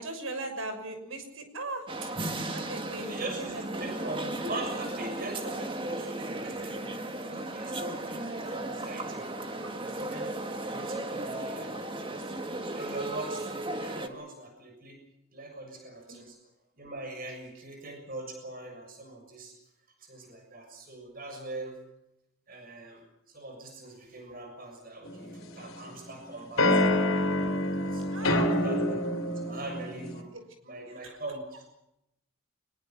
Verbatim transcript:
just realized that we wasted. Ah, Yes, one of the things, ones that play play like all these kind of things. In my A I, he created Dogecoin and some of these things like that. So that's when um, some of these things became rampant. That okay, you can hamster combat. Ah, really, my my thumb